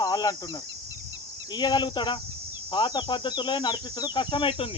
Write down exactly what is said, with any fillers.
వాళ్ళు అంటున్నారు. ఇయ్యగలుగుతాడా? పాత పద్ధతులే నడిపించడం కష్టమవుతుంది.